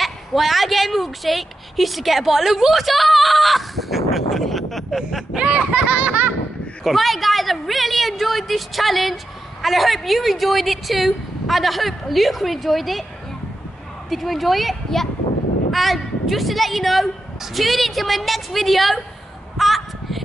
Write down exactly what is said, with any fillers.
When I get a milkshake, he should get a bottle of water! Yeah. Right guys, I really enjoyed this challenge and I hope you enjoyed it too, and I hope Luca enjoyed it. Yeah. Did you enjoy it? Yeah. And just to let you know, tune into my next video at